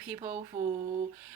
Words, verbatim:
people who